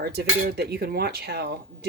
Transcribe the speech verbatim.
It's a video that you can watch how